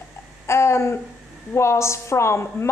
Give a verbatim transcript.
um, was from